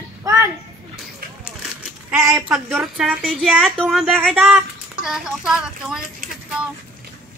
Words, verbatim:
One. Ay, ay, pagdurot sa natay dyan. Tungan ba kita? Sa usalat, tungan na tisit ko.